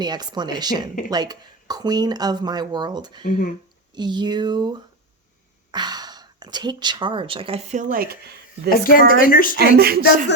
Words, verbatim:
the explanation. Like, queen of my world. Mm-hmm. You uh, take charge. Like, I feel like this Again, card, the inner strength. That's the